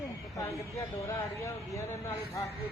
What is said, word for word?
ਪਤੰਗ ਦੀਆਂ ਡੋਰਾਂ ਅੜੀਆਂ ਹੁੰਦੀਆਂ ਨੇ ਨਾਲੇ ਫਾਸਟ